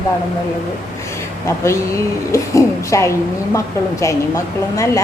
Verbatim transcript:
എന്താണെന്നുള്ളത്. അപ്പോൾ ഈ ഷൈനി മക്കളും ഷൈനി മക്കളും എന്നല്ല